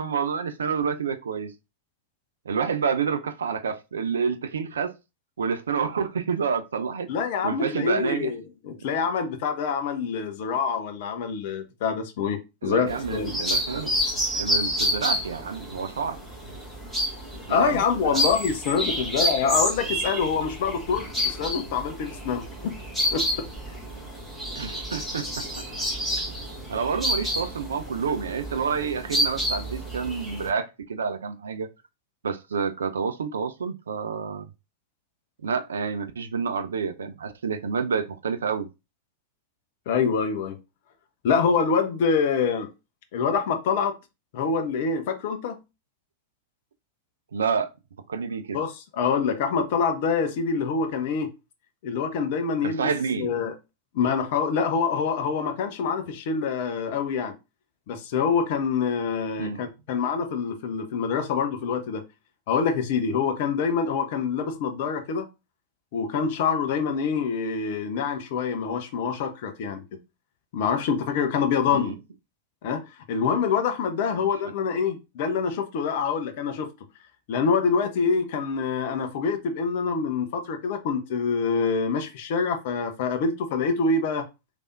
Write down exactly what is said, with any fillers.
الموضوع ده لسانه دلوقتي بقى كويس. الواحد بقى بيضرب كف على كف، ال- التخين خس ولسانه كويسه اتصلحت، لا يا عم، والفاشل بقى ناجح. تلاقيه تلاقيه عمل بتاع ده، عمل زراعة ولا عمل بتاع ده اسمه ايه؟ لا يا زراعة عم، ال- اسنان. الأسنان بتزرعش يا عم، هو شعر. اه يا عم والله السنان بتتزرع، يعني اقول لك اسأله، هو مش بقى دكتور؟ اسأله انت عملت ايه في اسنانك؟ انا برضه ماليش تواصل معاهم كلهم، يعني انت اللي هو ايه اخرنا بس عديت كام رياكت كده على كام حاجه، بس كتواصل تواصل ف لا يعني مفيش بينا ارضيه، فاهم؟ حاسس ان الاهتمامات بقت مختلفه قوي. ايوه ايوه ايوه. لا هو الواد الواد احمد طلعت هو اللي ايه، فاكره انت؟ لا فكرني بيه كده. بص اقول لك، احمد طلعت ده يا سيدي اللي هو كان ايه، اللي هو كان دايما كان صاحب يلبس مين؟ آه، ما انا حاول... لا هو هو هو ما كانش معانا في الشله قوي يعني، بس هو كان آه، مم. كان كان معانا في ال- في ال- في المدرسه برضو في الوقت ده. اقول لك يا سيدي، هو كان دايما، هو كان لابس نظاره كده، وكان شعره دايما ايه، آه، ناعم شويه، ما هوش ما هوش اكرت يعني كده. ما اعرفش انت فاكر، كان ابيضاني. مم. ها، المهم الواد احمد ده هو مش ده اللي فاكر. انا ايه، ده اللي انا شفته، لا هقول لك انا شفته. لان هو دلوقتي ايه، كان آه، انا فوجئت بان انا من فتره كده كنت آه، ماشي في الشارع ف- فقابلته، فلقيته ايه بقى،